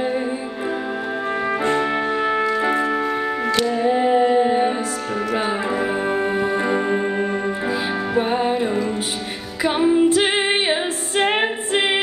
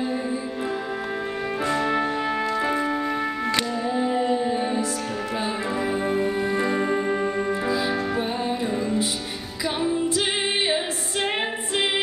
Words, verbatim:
Why don't you come to